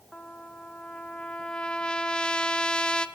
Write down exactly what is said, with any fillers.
(no speech)